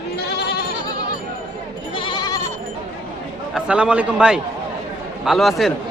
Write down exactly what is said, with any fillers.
আসসালামু আলাইকুম ভাই, ভালো আছেন?